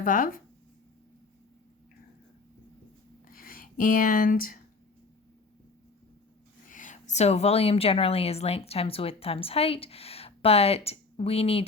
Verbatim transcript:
of. And so volume generally is length times width times height, but we need